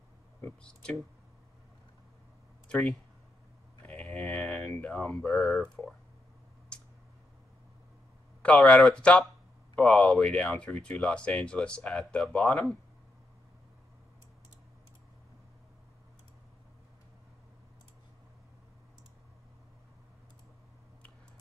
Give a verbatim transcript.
Oops, two, three, and number four. Colorado at the top, all the way down through to Los Angeles at the bottom.